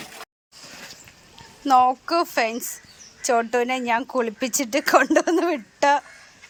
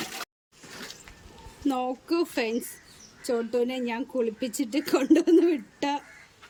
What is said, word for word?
നോക്കൂ ഫ്രണ്ട്സ്, ചോട്ടുവിനെ ഞാൻ കുളിപ്പിച്ചിട്ട് കൊണ്ടുവന്ന് വിട്ട